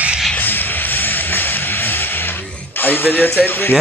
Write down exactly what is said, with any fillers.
A i będzie cierpieć?